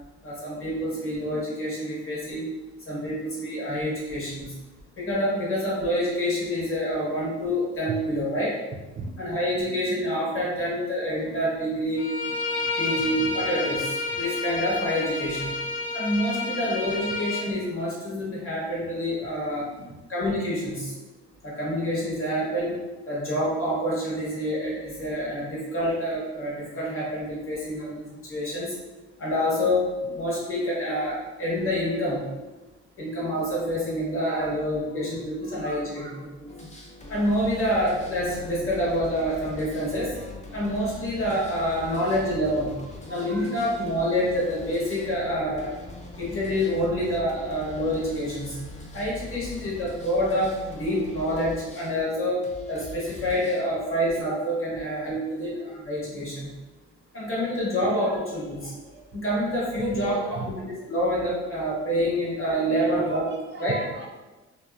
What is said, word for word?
Uh, some people see low education we facing, some people see high education. Because of, because of low education is uh, one to ten below, right? And high education after tenth, uh, inter degree, P G, whatever it is. This kind of high education. And mostly the low education is must to happen to the uh, communications. The communication is happen. The job opportunities is, is uh, difficult. Uh, uh, difficult happen with facing of these situations. And also mostly can uh, earn the income. Income also facing in the low education people and high education people. And now we the let's discuss about uh, some differences. And mostly the uh, knowledge level. Now limit of knowledge, the basic uh, intelligence only the uh, low educations. High education is the broad of deep knowledge and also the specified uh, files also can uh, help within uh, high education. And coming to the job opportunities. And coming to the few job opportunities low in the uh, paying in the labor work, right?